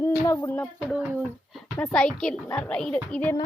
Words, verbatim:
చిన్నగా ఉన్నప్పుడు యూజ్ నా సైకిల్ నా రైడ్ ఇదేనా